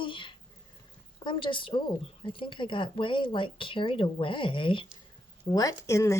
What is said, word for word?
I'm just, oh, I think I got way, like, carried away. What in the